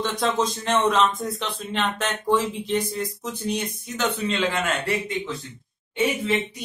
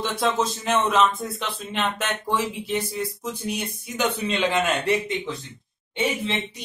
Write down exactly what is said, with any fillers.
बहुत अच्छा क्वेश्चन है और आंसर इसका शून्य आता है। कोई भी केस वेस कुछ नहीं है, सीधा शून्य लगाना है। देखते ही क्वेश्चन, एक व्यक्ति